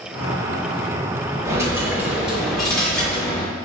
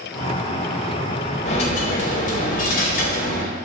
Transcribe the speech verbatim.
(no speech)